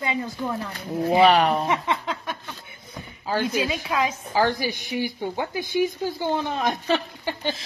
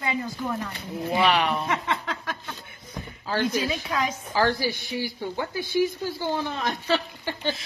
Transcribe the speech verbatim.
Spaniels going on in here. Wow. Ours you didn't is, cuss. Ours is Shih Tzu. What the Shih Tzu is going on?